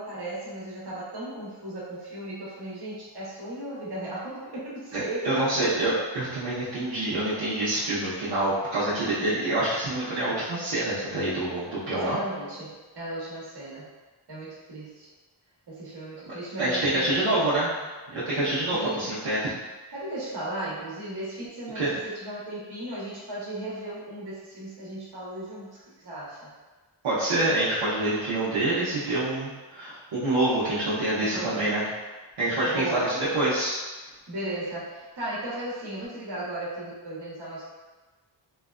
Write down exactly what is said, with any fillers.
aparece, mas eu já estava tão confusa com o filme que eu falei: "Gente, é sonho ou vida real?". Eu não É, sei. eu não sei, eu, eu também não entendi, eu não entendi esse filme no final, por causa que ele, ele- eu acho que se não me engano é a última cena essa daí do, do peão lá. Exatamente, é a última cena. É muito triste. Esse filme é muito triste, A mas gente tem que assistir de assim, novo, né? Eu tenho que assistir de novo pra ver se sim. entende. Sabe o que eu ia te falar, inclusive? Esse fim de O semana, quê? se você tiver um tempinho, a gente pode rever um um desses filmes que a gente falou juntos. O que que você acha? Pode ser, a gente pode ver um deles e ver um, um novo que a gente não tenha visto também, né? A gente pode pensar nisso Boa. depois. Beleza. Cara, então faz assim, eu vou desligar agora que eu vou organizar umas